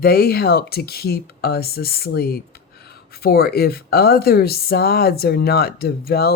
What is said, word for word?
They help to keep us asleep. For if other sides are not developed,